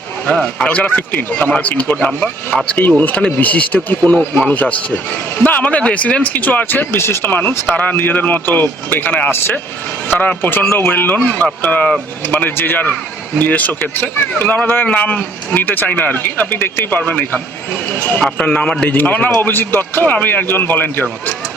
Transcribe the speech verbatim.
হ্যাঁ, ক্যালকাটা ফিফটিন আমার pin code number. আজকে এই অনুষ্ঠানে বিশিষ্ট কি কোনো মানুষ আসছে? না, আমাদের রেসিডেন্টস কিছু আছে বিশিষ্ট মানুষ, তারা নিজেদের মতো এখানে আসছে। তারা প্রচণ্ড ওয়েল নোন, আপনারা মানে যে যার নিজস্ব ক্ষেত্রে, কিন্তু আমরা তাদের নাম নিতে চাই না আর কি। আপনি দেখতেই পারবেন এখানে। আপনার নাম আর ডেজিগনেশন? আমার নাম অভিজিৎ দত্ত, আমি একজন ভলেন্টিয়ার মতো।